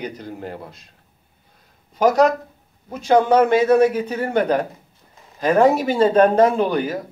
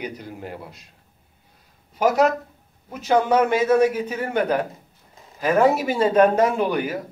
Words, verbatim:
getirilmeye başlıyor. Fakat bu çanlar meydana getirilmeden herhangi bir nedenden dolayı